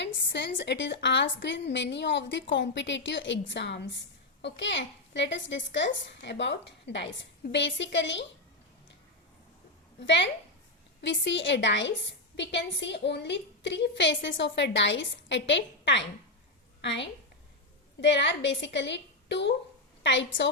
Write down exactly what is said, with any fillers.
And since it is asked in many of the competitive exams. Okay, let us discuss about dice. Basically, when we see a dice, we can see only three faces of a dice at a time, and there are basically two types of